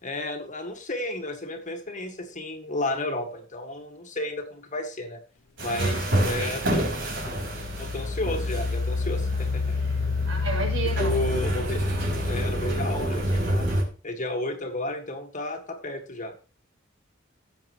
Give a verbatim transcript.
É, eu não sei ainda, vai ser a minha primeira experiência, assim, lá na Europa, então não sei ainda como que vai ser, né? Mas é, tô, tô ansioso já, já tô ansioso. Ah, imagino. Vou, vou ter, é, no meu carro, é dia oito agora, então tá, tá perto já.